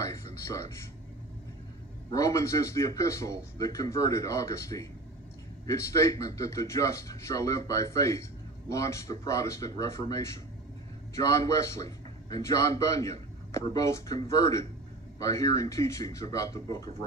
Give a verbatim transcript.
life and such. Romans is the epistle that converted Augustine. Its statement that the just shall live by faith launched the Protestant Reformation. John Wesley and John Bunyan were both converted by hearing teachings about the book of Romans.